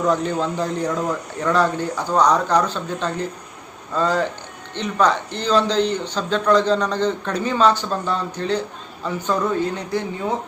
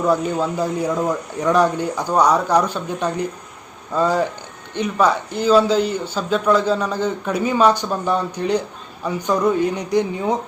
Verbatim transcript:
ಆಗಲಿ ಒಂದಾಗಲಿ ಎರಡು ಎರಡಾಗಲಿ ಅಥವಾ ಆರಕ್ಕೆ ಆರು ಸಬ್ಜೆಕ್ಟ್ ಆಗಲಿ ಇಲ್ಪ ಈ ಒಂದು ಈ ಸಬ್ಜೆಕ್ಟ್ ಒಳಗೆ ನನಗೆ ಕಡಿಮೆ ಮಾರ್ಕ್ಸ್ ಬಂದಾವ ಅಂಥೇಳಿ ಅನ್ಸೋರು ಏನೈತಿ ನೀವು